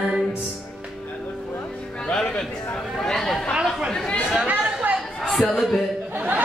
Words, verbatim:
And relevant. Eloquent. Celibate.